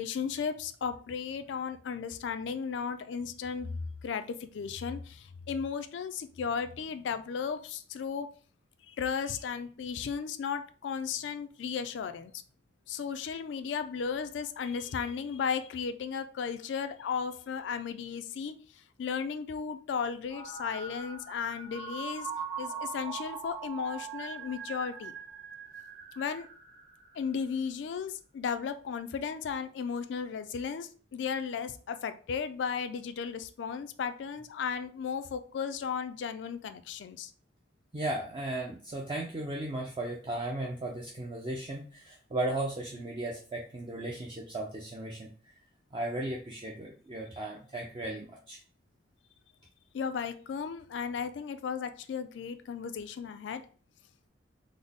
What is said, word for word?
Relationships operate on understanding, not instant gratification. Emotional security develops through trust and patience, not constant reassurance. Social media blurs this understanding by creating a culture of uh, immediacy. Learning to tolerate silence and delays is essential for emotional maturity. When individuals develop confidence and emotional resilience, they are less affected by digital response patterns and more focused on genuine connections. Yeah, and so thank you really much for your time and for this conversation about how social media is affecting the relationships of this generation. I really appreciate your your time. Thank you really much. You're welcome, and I think it was actually a great conversation I had.